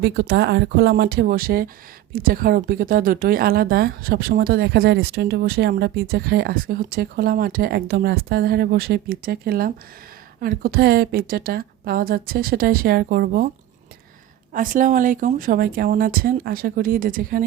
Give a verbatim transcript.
অভিজ্ঞতা আর খোলা মাঠে বসে পিৎজা খাওয়ার অভিজ্ঞতা দুটোই আলাদা। সবসময় তো দেখা যায় রেস্টুরেন্টে বসে আমরা পিৎজা খাই, আজকে হচ্ছে খোলা মাঠে একদম রাস্তার ধারে বসে পিৎজা খেলাম। আর কোথায় পিৎজাটা পাওয়া যাচ্ছে সেটাই শেয়ার করব। আসসালামু আলাইকুম, সবাই কেমন আছেন? আশা করি যে যেখানে